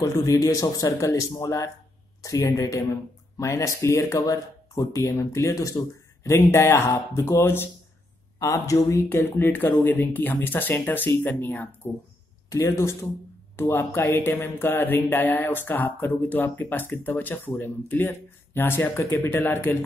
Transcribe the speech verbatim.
equal to radius of circle small r three hundred millimeters minus clear cover forty millimeters. Clear दोस्तों. Ring dia half, because आप जो भी calculate करोगे ring की हमेशा centre से ही करनी है आपको. क्लियर दोस्तों. तो आपका एट एम एम का रिंग डाया है, उसका हाफ करोगे तो आपके पास कितना बचा फोर एम एम. क्लियर. यहाँ से आपका कैपिटल आर कैलकुलेट